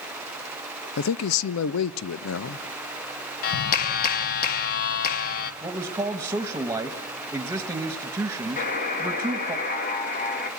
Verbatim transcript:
I think I see my way to it now. What was called social life, existing institutions, were too far.